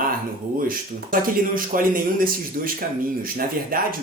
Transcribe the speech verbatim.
no rosto. Só que ele não escolhe nenhum desses dois caminhos. Na verdade,